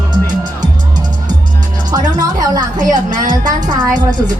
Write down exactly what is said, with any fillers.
ขอน้องๆแถวหลังขยับนะด้านซ้ายคนละจุด